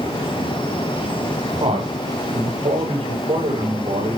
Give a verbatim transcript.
But in the qualities required in the body